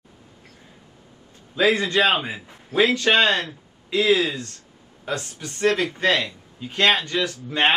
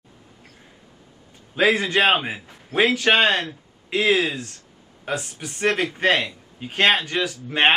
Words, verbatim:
Ladies and gentlemen, Wing Chun is a specific thing. You can't just master